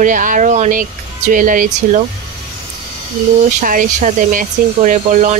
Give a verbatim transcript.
আরও অনেক জুয়েলারি ছিল, এগুলো শাড়ির সাথে ম্যাচিং করে পরলো।